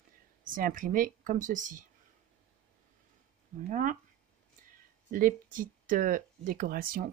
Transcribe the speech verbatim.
C'est imprimé comme ceci. Voilà. Les petites euh, décorations